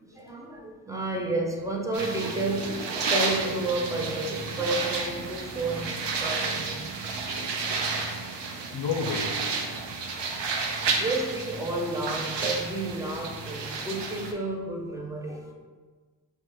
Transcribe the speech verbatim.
Ah, yes, once our teacher fell into a puddle while trying to phone cartoon. No way. Yes, we all laughed, but we laughed too. Good teacher, good memory.